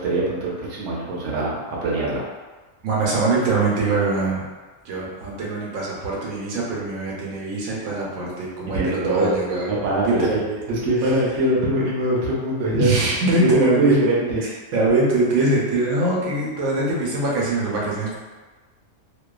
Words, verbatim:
Untuk semua usará a planearla. Bueno, estamos literalmente igual. Yo no tengo ni pasaporte ni visa, pero mi bebé tiene visa y pasaporte como el de los dos años. No, para es que para que el otro venga de otro mundo ya literalmente diferente. Realmente tiene sentido. No, que todavía te viste vacaciones, vacaciones.